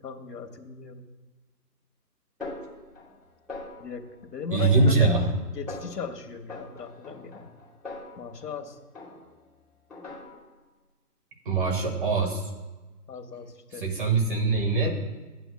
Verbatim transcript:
Kalmıyor artık, bilmiyorum. Bir dakika. Benim İlginç ya. Geçici çalışıyor yani. Bırakacağım yani. Maaşı az. Maaşı az. Az az işte. seksen bir senin neyine?